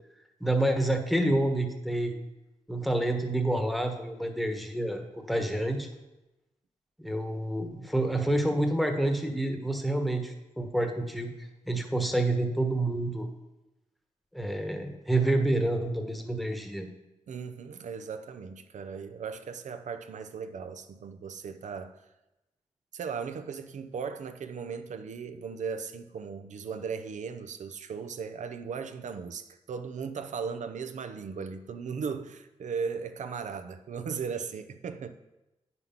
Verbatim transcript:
Ainda mais aquele homem que tem um talento inigualável, uma energia contagiante. Eu, foi, foi um show muito marcante e você realmente, concordo contigo, a gente consegue ver todo mundo é, reverberando a mesma energia. Uhum, exatamente, cara. Eu acho que essa é a parte mais legal, assim, quando você tá, sei lá, a única coisa que importa naquele momento ali, vamos dizer assim, como diz o André Rieu nos seus shows, é a linguagem da música. Todo mundo tá falando a mesma língua ali, todo mundo é, é camarada, vamos dizer assim.